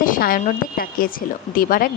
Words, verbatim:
সায়নের দিক তাকিয়েছিল। দিবার এক